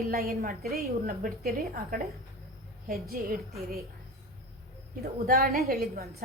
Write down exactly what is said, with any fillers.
ಇಲ್ಲ ಏನು ಮಾಡ್ತೀರಿ, ಇವ್ರನ್ನ ಬಿಡ್ತೀರಿ, ಆ ಕಡೆ ಹೆಜ್ಜೆ ಇಡ್ತೀರಿ. ಇದು ಉದಾಹರಣೆ ಹೇಳಿದ್ವಿ ಒಂದು